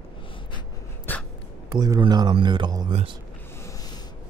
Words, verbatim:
Believe it or not, I'm new to all of this.